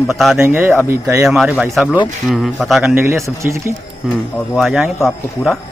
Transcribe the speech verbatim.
बता देंगे। अभी गए हमारे भाई साहब लोग पता करने के लिए सब चीज की, और वो आ जाएंगे तो आपको पूरा